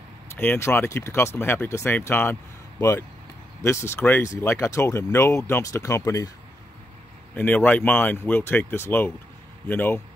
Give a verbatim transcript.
and trying to keep the customer happy at the same time. But this is crazy. Like I told him, no dumpster company in their right mind will take this load, you know.